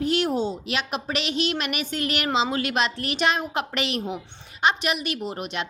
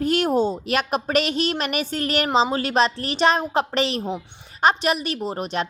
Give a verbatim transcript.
ही हो या कपड़े ही मैंने इसीलिए मामूली बात ली, चाहे वो कपड़े ही हों, आप जल्दी बोर हो जाते